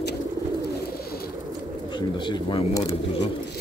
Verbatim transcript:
Muszę im dać jeść, bo mają młodych dużo.